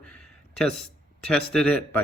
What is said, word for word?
test tested it by